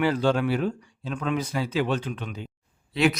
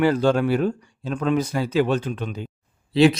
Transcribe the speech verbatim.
Email ద్వారా మీరు information అయితే ఇవ్వాల్సి ఉంటుంది. ఈ